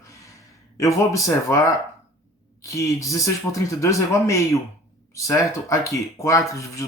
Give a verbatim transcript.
eu vou observar que dezesseis por trinta e dois é igual a meio, certo? Aqui, quatro dividido